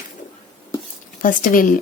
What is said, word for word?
first వీళ్ళు